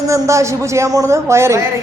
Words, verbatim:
എന്താ ഷിബു ചെയ്യാൻ പോണത്? വയറിംഗ്.